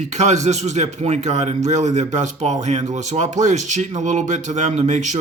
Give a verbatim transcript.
because this was their point guard and really their best ball handler. So our players cheating a little bit to them to make sure